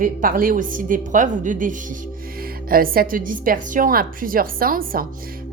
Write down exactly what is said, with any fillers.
Parler aussi d'épreuves ou de défis. Euh, cette dispersion a plusieurs sens.